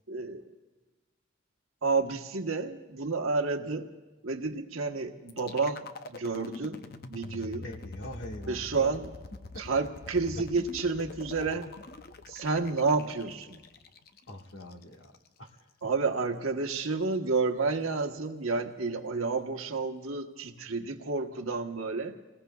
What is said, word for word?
e, abisi de bunu aradı ve dedi ki hani babam gördü videoyu eyvah, eyvah. Ve şu an kalp krizi geçirmek üzere. Sen ne yapıyorsun? Ah be abi ya. Abi arkadaşımı görmen lazım. Yani eli ayağı boşaldı, titredi korkudan böyle.